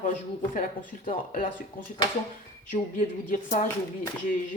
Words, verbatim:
je vous refais la, consulta la consultation. J'ai oublié de vous dire ça, j'ai oublié, j'ai